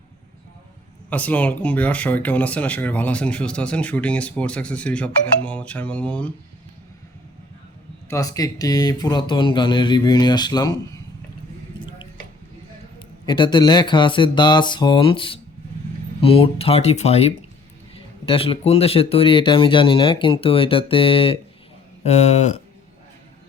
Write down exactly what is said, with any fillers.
আসসালামু আলাইকুম ভিউয়ার্স, সবাই কেমন আছেন? আশা করি ভালো আছেন, সুস্থ আছেন। শুটিং স্পোর্টস অ্যাক্সেসরি শপ থেকে আমি মোহাম্মদ শাইমাল মোহন। তো আজকে একটি পুরাতন গানের রিভিউ নিয়ে আসলাম। এটাতে লেখা আছে Das horns mode thirty five. এটা আসলে কোন দেশের তৈরি এটা আমি জানি না, কিন্তু এটাতে